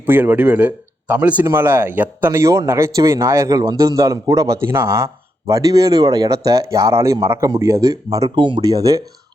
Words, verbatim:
புயல் வடிவேலு. தமிழ் சினிமாவில் எத்தனையோ நகைச்சுவை நாயகர்கள் வந்திருந்தாலும் கூட பார்த்திங்கன்னா வடிவேலுவோட இடத்த யாராலையும் மறக்க முடியாது, மறுக்கவும் முடியாது.